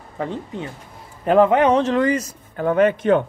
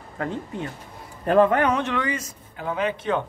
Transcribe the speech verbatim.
Tá limpinha. Ela vai aonde, Luiz? Ela vai aqui, ó.